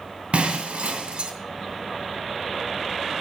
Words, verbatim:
(no speech)